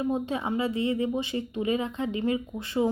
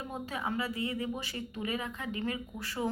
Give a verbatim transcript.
মধ্যে আমরা দিয়ে দেব সেই তুলে রাখা ডিমের কুসুম।